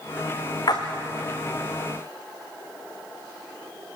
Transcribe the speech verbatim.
(no speech)